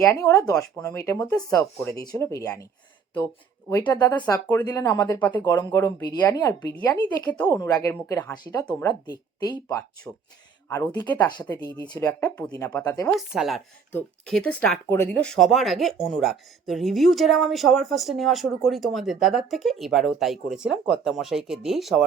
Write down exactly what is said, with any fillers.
বিরিয়ানি ওরা দশ পনেরো মিনিটের মধ্যে সার্ভ করে দিয়েছিল বিরিয়ানি। তো ওয়েটার দাদা সার্ভ করে দিলেন আমাদের পাতে গরম গরম বিরিয়ানি। আর বিরিয়ানি দেখে তো অনুরাগের মুখের হাসিটা তোমরা দেখতেই পাচ্ছ। আর ওদিকে তার সাথে দিয়ে দিয়েছিল একটা পুদিনা পাতা দেওয়া স্যালাড। তো খেতে স্টার্ট করে দিল সবার আগে অনুরাগ। তো রিভিউ যেরকম আমি সবার ফার্স্টে নেওয়া শুরু করি তোমাদের দাদার থেকে, এবারেও তাই করেছিলাম, কর্তামশাইকে দিয়েই সবার